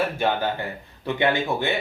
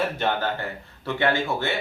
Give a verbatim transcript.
ज्यादा है, तो क्या लिखोगे